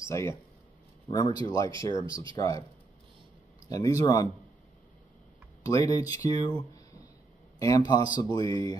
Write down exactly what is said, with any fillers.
See ya. Remember to like, share, and subscribe. And these are on Blade H Q and possibly